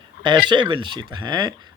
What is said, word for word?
ऐसे विलसित हैं